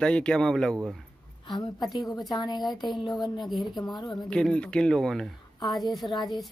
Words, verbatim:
बताइए क्या मामला हुआ? हमें पति को बचाने गए थे, इन लोगों ने घेर के मारो हमें। किन किन लोगों ने? आजेश राजेश